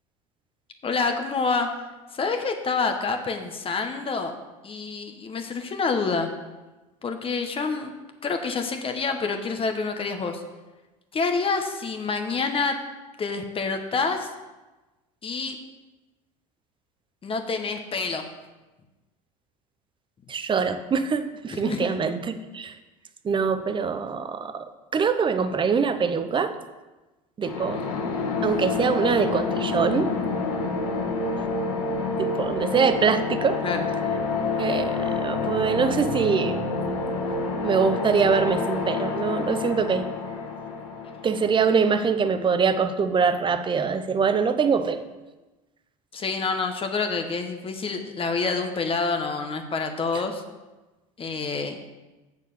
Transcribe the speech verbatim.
Hola, ¿cómo va? ¿Sabés que estaba acá pensando y, y me surgió una duda? Porque yo n- creo que ya sé qué haría, pero quiero saber primero qué harías vos. ¿Qué harías si mañana te despertás y no tenés pelo? Lloro, definitivamente. No, pero creo que me compraría una peluca, tipo, aunque sea una de cotillón, tipo, aunque sea de plástico. Claro. Eh, pues no sé si me gustaría verme sin pelo, no, no siento que, que sería una imagen que me podría acostumbrar rápido, a decir, bueno, no tengo pelo. Sí, no, no, yo creo que, que es difícil, la vida de un pelado no, no es para todos. Eh,